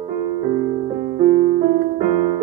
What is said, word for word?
(no speech)